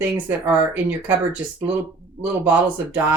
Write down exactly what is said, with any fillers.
things that are in your cupboard, just little little bottles of dye.